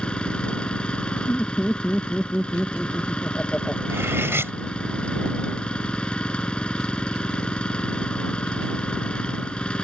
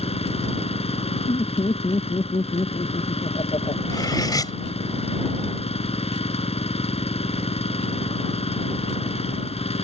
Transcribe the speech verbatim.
(no speech)